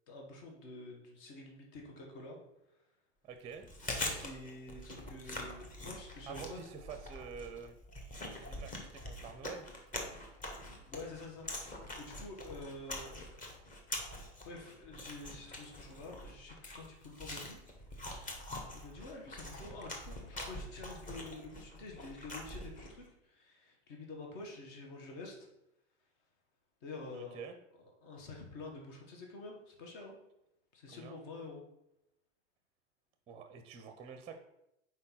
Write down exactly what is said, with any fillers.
Un bouchon de, de série limitée Coca-Cola. Ok. Et sauf que moi ce que je avant qu'il se fasse euh, percuter contre Arnold. Ouais c'est ça ça. Et du coup euh, bref j'ai trouvé ce cochon là, je sais plus quand il faut le temps de. Je me dis ouais puis c'est trop rare, je crois que je tiens un peu le consulter, je l'ai retiré des petits trucs. Je l'ai mis dans ma poche et j'ai mangé le reste. D'ailleurs euh, okay. Un sac plein de bouchons, tu sais c'est combien? C'est pas cher hein. C'est seulement vingt euros. Ouais, et tu vends combien de sacs?